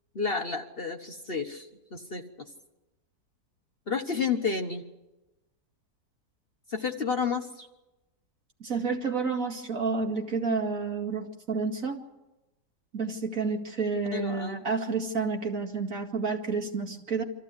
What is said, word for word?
لا لا، آه، في الصيف، في الصيف بس. رحت فين تاني؟ سافرت برا مصر؟ سافرت برا مصر اه قبل كده. رحت فرنسا، بس كانت في حلو قوي. آخر السنة كده عشان انت عارفة بقى الكريسماس وكده.